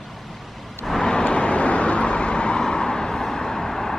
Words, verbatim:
(no speech)